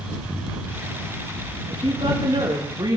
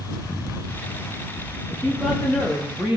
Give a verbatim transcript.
If you've got the nerve, breathe